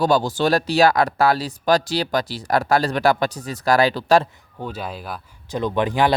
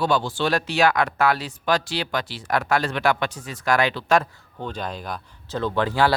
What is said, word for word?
तो बाबू सोलह तिया अड़तालीस, पच्चीस पच्चीस, अड़तालीस बटा पच्चीस इसका राइट उत्तर हो जाएगा। चलो बढ़िया लग